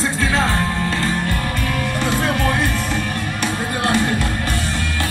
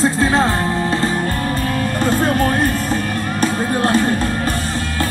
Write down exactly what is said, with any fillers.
sixty-nine.